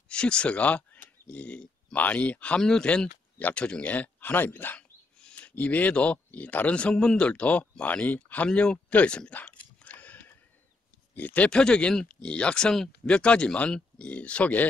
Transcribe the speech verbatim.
식스가 이 많이 함유된 약초 중에 하나입니다. 이 외에도 이 다른 성분들도 많이 함유되어 있습니다. 이 대표적인 이 약성 몇 가지만 이 소개해